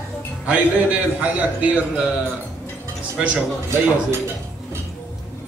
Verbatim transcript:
هاي الليله الحقيقه كثير سبيشال، مميزه